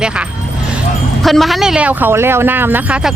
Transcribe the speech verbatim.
เลยค่ะเพิ่นมาหันในแล้วเขาแล้วน้ำนะคะ